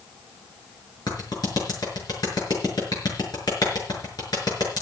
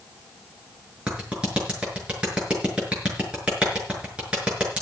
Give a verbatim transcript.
(no speech)